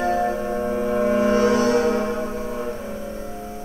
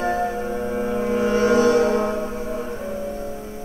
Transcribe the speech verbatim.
(no speech)